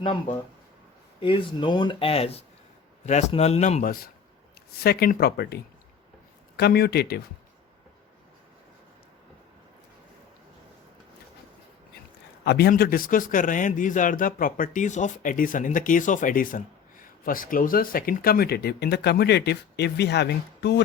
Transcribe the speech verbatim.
number is known as rational numbers. Second property, commutative. अभी हम जो डिस्कस कर रहे हैं, these are the properties of addition in the case of addition. First closure, second commutative. In the commutative, if we having two